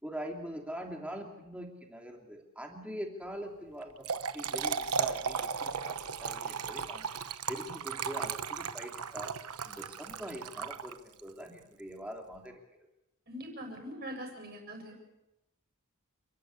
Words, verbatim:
ஒரு ஐம்பது ஆண்டு காலம் பின்னோக்கி நகர்ந்து, அன்றைய காலத்தில் வாழ்ந்த மக்கள் எப்படி இருந்தார்கள், எப்படி சாப்பிட்டார்கள் என்பதை நாம் தெரிந்து கொண்டு அதன்படி பயணித்தால் இந்த சமுதாயம் நலம் பெறும் என்பதுதான் என்னுடைய வாதமாக இருக்கிறது. கண்டிப்பாங்க. ரொம்ப அழகா சொன்னீங்க. அதாவது